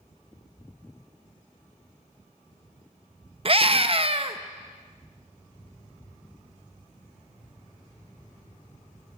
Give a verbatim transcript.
(no speech)